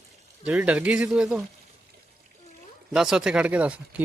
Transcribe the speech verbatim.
ਜਿਹੜੀ ਡਰ ਗਈ ਸੀ ਤੂੰ ਇਹ ਤੋਂ ਦੱਸ ਉੱਥੇ ਖੜ ਕੇ ਦੱਸ ਕੀ